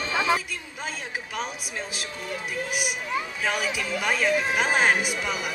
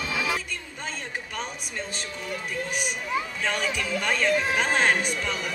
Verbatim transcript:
Brālītim vajag balts milšu kūtiņas. Brālītim vajag velēnas palas.